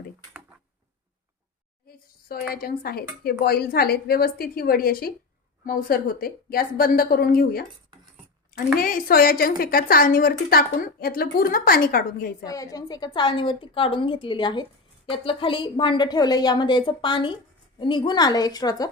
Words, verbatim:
हे soya chunks आहेत, हे बॉईल झालेत व्यवस्थित, ही वडी अशी मऊसर होते. गॅस बंद करून घेऊया आणि हे सोया चंक्स एका चाळणीवरती टाकून यातलं पूर्ण पाणी काढून घ्यायचं. सोया चंक्स एका चाळणीवरती काढून घेतलेले आहेत. यातलं खाली भांडं ठेवलं, यामध्ये याचं पाणी निघून आलं एक्स्ट्राचं.